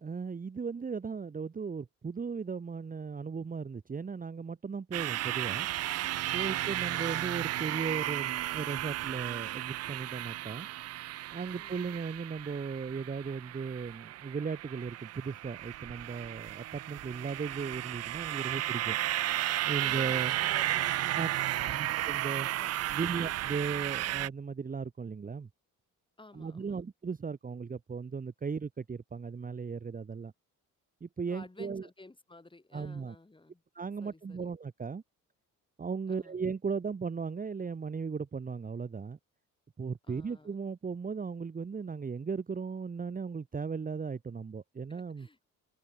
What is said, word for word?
அ இது வந்து அதான் அது வந்து ஒரு புது விதமான அனுபவமா இருந்துச்சு. ஏன்னா நாங்க மட்டும் தான் போவோம் பொதுவா. போயிட்டு நம்ம வந்து ஒரு பெரிய ஒரு ஒரு ரெசார்ட்ல புக் பண்ணிட்டோம்னாக்கா, அங்க பிள்ளைங்க வந்து நம்ப ஏதாவது வந்து விளையாட்டுகள் இருக்கும் புதுசா. இப்ப நம்ப அபார்ட்மெண்ட்ல இல்லாதது இருந்ததுன்னா, அவங்களுக்கு ரொம்ப பிடிக்கும். இந்த இந்த பில்லியார்ட்ஸ் அந்த மாதிரிலாம் இருக்கும் இல்லைங்களா? ஆமா. அதெல்லாம் வந்து புதுசா இருக்கும் அவங்களுக்கு. அப்போ வந்து அந்த கயிறு கட்டியிருப்பாங்க. அது மேல ஏறுறது அதெல்லாம். இப்ப ஓ! என் கூட அட்வென்ச்சர் கேம்ஸ் மாதிரி. அ, ஆமா. அ, அ. இப்ப நாங்க சரி, மட்டும் சரி. போறோம்னாக்கா, அவங்க ஆ. என் கூட தான் பண்ணுவாங்க. இல்ல என் மனைவி கூட பண்ணுவாங்க அவ்வளோதான். இப்போ ஒரு பெரிய ஆ. குடும்பமா போம்போது அவங்களுக்கு வந்து நாங்க எங்க இருக்கிறோம் என்னான்னே அவங்களுக்கு தேவையில்லாத ஆயிட்டோம் நம்ப. ஏன்னா